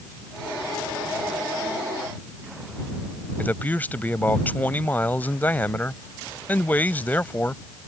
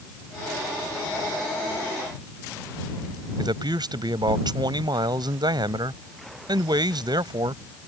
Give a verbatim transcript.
It appears to be about twenty miles in diameter and weighs, therefore,